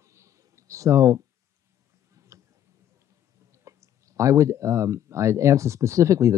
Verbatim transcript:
So I would um, I'd answer specifically the